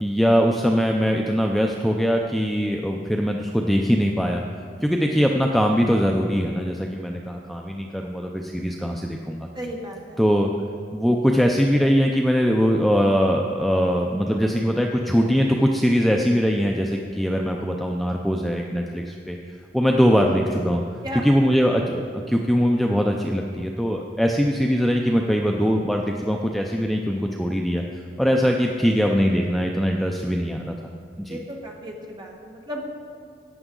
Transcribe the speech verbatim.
या उस समय मैं इतना व्यस्त हो गया कि अ, फिर मैं उसको देख ही नहीं पाया। क्योंकि देखिए अपना काम भी तो ज़रूरी है ना, जैसा कि मैंने कहा काम ही नहीं करूँगा तो फिर सीरीज़ कहाँ से देखूँगा। सही बात है। तो वो कुछ ऐसी भी रही है कि मैंने वो अ अ, मतलब जैसे कि बताया कुछ छूटी हैं, तो कुछ सीरीज़ ऐसी भी रही हैं जैसे कि अगर मैं आपको बताऊँ नार्कोज़ है एक नेटफ्लिक्स पे, वो मैं दो बार देख चुका हूँ। क्या क्योंकि वो बात मुझे अच क्योंकि वो मुझे बहुत अच्छी लगती है। तो ऐसी भी सीरीज़ रही कि मैं कई बार दो बार देख चुका हूँ, कुछ ऐसी भी रही कि उनको छोड़ ही दिया और ऐसा कि ठीक है अब नहीं देखना है, इतना इंटरेस्ट भी नहीं आ रहा था। ये जी। तो काफ़ी अच्छी बात है। मतलब